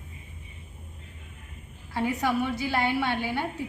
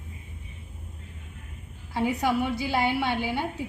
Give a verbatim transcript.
आणि समोर जी लाईन मारली ना ती